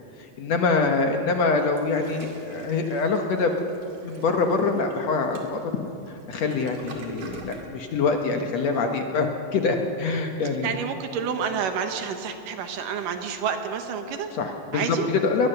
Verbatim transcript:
إنما إنما لو يعني ع علاقة كده برّه، برّه لأ باحاول على قد ما أقدر أخلّي يعني لأ مش دلوقتي يعني خلّيها بعدين فاهمة كده يعني يعني ممكن تقول لهم أنا معلش هانسحب عشان أنا ما عنديش وقت مثلًا وكده؟ صح، عادي؟ بالضبط كده، لأ